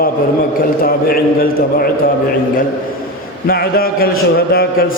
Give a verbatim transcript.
பெருமக்கள், தாபிஈன்கள், தபஅ தாபிஈன்கள், நஅதாக்கள், ஷுஹதாக்கள்,